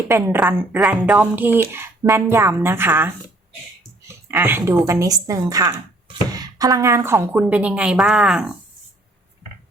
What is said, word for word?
เป็นรันแรนดอมที่แม่นยำนะคะอ่ะดูกันนิดนึงค่ะพลังงานของคุณเป็นยังไงบ้าง